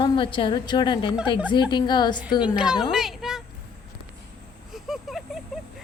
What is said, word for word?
వచ్చారు చూడండి ఎంత ఎగ్జైటింగ్ గా వస్తున్నారు.